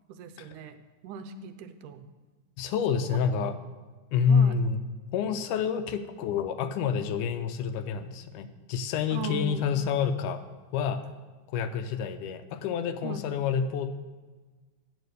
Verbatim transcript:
ことですよね。お話聞いてると。そうですね。なんか、うーはい。ん、コンサルは結構あくまで助言をするだけなんですよね。実際に経営にあ携わるかは顧客次第で、あくまでコあ、ンサルははい。レポー